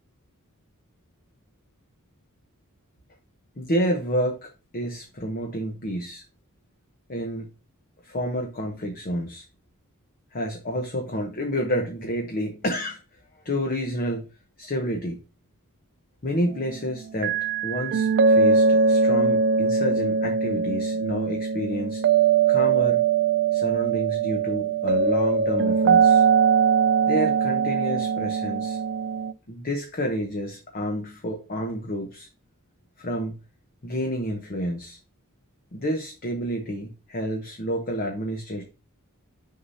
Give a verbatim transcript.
Their work is promoting peace in former conflict zones, has also contributed greatly to regional stability. Many places that once faced strong insurgent activities now experience calmer surroundings due to a long-term efforts. Their continuous presence discourages armed, fo- armed groups from gaining influence. This stability helps local administration